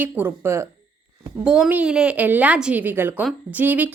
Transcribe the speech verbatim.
കുറിപ്പ്. ഭൂമിയിലെ എല്ലാ ജീവികൾക്കും ജീവിക്കാൻ